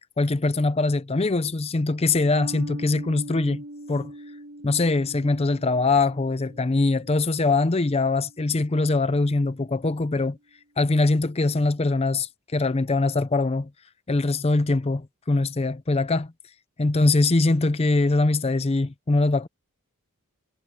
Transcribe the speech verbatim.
cualquier persona para ser tu amigo. Eso siento que se da, siento que se construye por, no sé, segmentos del trabajo, de cercanía, todo eso se va dando y ya vas, el círculo se va reduciendo poco a poco, pero al final siento que esas son las personas que realmente van a estar para uno el resto del tiempo que uno esté pues acá. Entonces sí siento que esas amistades sí uno las va